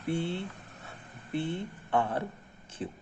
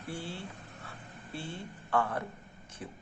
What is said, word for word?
P, P, R, Q.